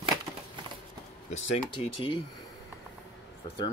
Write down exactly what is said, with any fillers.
The Sync T T for thermal.